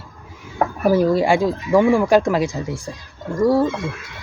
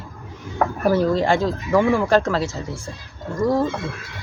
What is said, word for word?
하면 여기 아주 너무너무 깔끔하게 잘 돼 있어요. 그리고